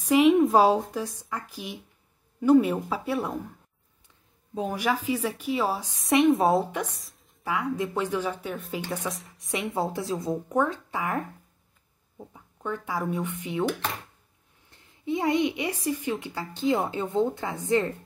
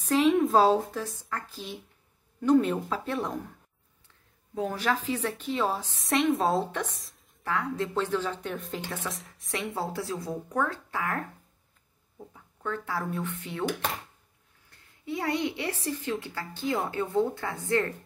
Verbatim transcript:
cem voltas aqui no meu papelão. Bom, já fiz aqui, ó, cem voltas, tá? Depois de eu já ter feito essas cem voltas, eu vou cortar, opa, cortar o meu fio. E aí, esse fio que tá aqui, ó, eu vou trazer